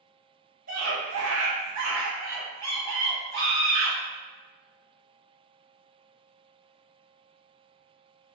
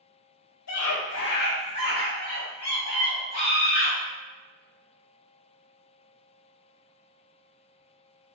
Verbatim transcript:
(no speech)